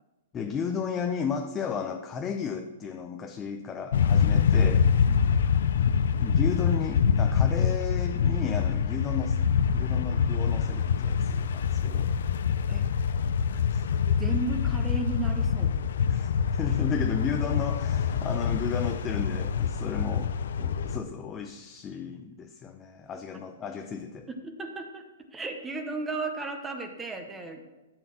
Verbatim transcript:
で、牛丼屋に松屋はあのカレ牛っていうのを昔から始めて、牛丼に、あ、カレーにあの牛丼の牛丼の具を乗せるってやつなんですけど、え、全部カレーになりそうだけど牛丼のあの具が乗ってるんで、それもそうそう美味しいんですよね。味がの味がついてて。牛丼側から食べて、で